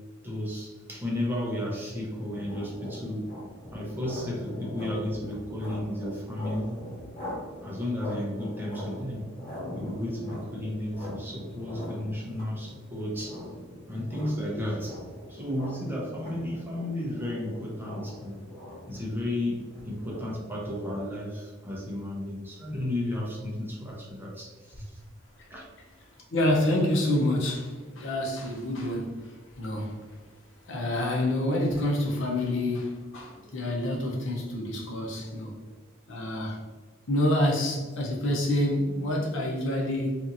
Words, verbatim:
those whenever we are sick or we're in the hospital, our first set of people you are going to be calling is your family. As long as you're in good terms with them, you're going to be calling them for support, for emotional support, and things like that. So we see that family, family is very important. It's a very important part of our life as human beings. So I don't know if you have something to add to that. Yeah, thank you so much. That's a good one. You know, uh, you know, when it comes to family, there are a lot of things to discuss. You know, uh, you know, as as a person, what I usually